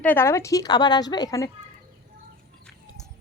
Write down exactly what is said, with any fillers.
দাঁড়াবে, ঠিক আবার আসবে এখানে।